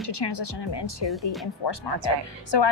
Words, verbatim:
to transition them into the in-force market. Right. So